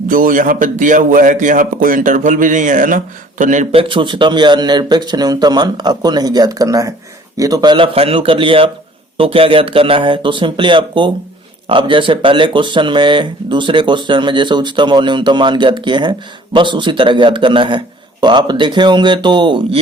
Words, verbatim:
जो यहाँ पे दिया हुआ है कि यहाँ पे कोई इंटरवल भी नहीं है ना, तो निरपेक्ष उच्चतम या निरपेक्ष न्यूनतम मान आपको नहीं ज्ञात करना है। ये तो पहला फाइनल कर लिया आप। तो क्या ज्ञात करना है, तो सिंपली आपको आप जैसे पहले क्वेश्चन में दूसरे क्वेश्चन में जैसे उच्चतम और न्यूनतम मान ज्ञात किए हैं, बस उसी तरह ज्ञात करना है। तो आप देखे होंगे तो ये